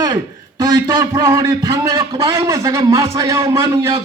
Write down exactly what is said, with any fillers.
Tuh itu prohoni tangga yang kebayang masakan masa yang manu ya